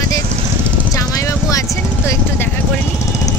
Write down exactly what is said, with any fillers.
আমাদের জামাইবাবু আছেন, তো একটু দেখা করে নিই।